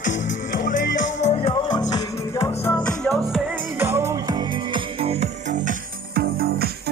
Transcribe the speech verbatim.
有你有我有情有心有死。